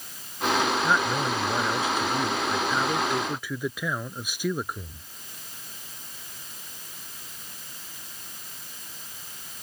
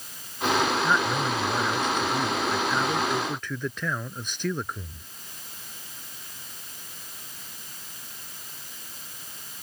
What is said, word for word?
Not knowing what else to do, I paddled over to the town of Steilacoom.